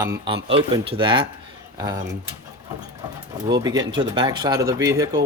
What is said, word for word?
I'm, I'm open to that. Um, we'll be getting to the back side of the vehicle.